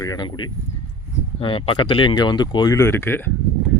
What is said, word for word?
இடம் கூடி பக்கத்துலேயே இங்கே வந்து கோயிலும் இருக்குது.